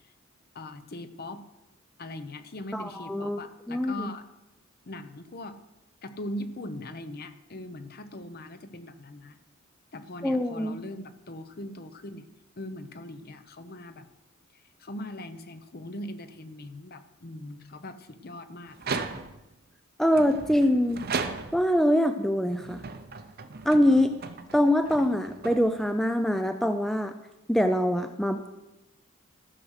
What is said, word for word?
เอ่อ J-pop อะไรอย่างเงี้ยที่ยังไม่เป็น K-pop อ่ะแล้วก็หนังพวกการ์ตูนญี่ปุ่นอะไรอย่างเงี้ยเออเหมือนถ้าโตมาก็จะเป็นแบบนั้นนะแต่พอเนี่ยพอเราเริ่มแบบโตขึ้นโตขึ้นเนี่ยเออเหมือนเกาหลีอ่ะเขามาแบบเขามาแรงแซงโค้งเรื่องเอนเตอร์เทนเมนต์แบบอืมเขาแบบสุดยอดมากอะเออจริงว่าเราอยากดูเลยค่ะเอางี้ตองว่าตองอ่ะไปดูคาม่ามาแล้วตองว่าเดี๋ยวเราอ่ะมา